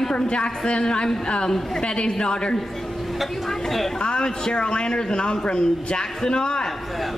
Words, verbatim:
I'm from Jackson. I'm um, Betty's daughter. I'm Cheryl Landers, and I'm from Jackson, Ohio.